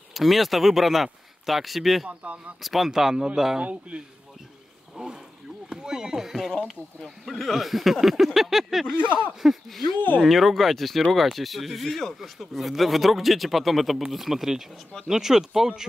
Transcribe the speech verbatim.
Место выбрано так себе. Спонтанно. Спонтанно, ой, да. Паук лезет в машину. Ой, тарантул прям. Бля. Бля. Ё. Не ругайтесь, не ругайтесь. Ты видел? Вдруг дети потом это будут смотреть. Ну что, это паучок.